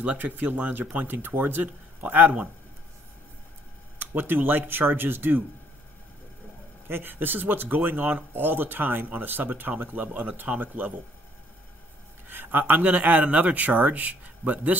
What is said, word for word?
electric field lines are pointing towards it. I'll add one. What do like charges do? Okay, this is what's going on all the time on a subatomic level, on atomic level. Uh, I'm going to add another charge, but this